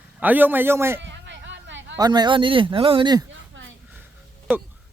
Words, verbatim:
เอายกไหมยกไหมอ้อนไหมอ้อนนี่ดินั่งลงนี่ดิ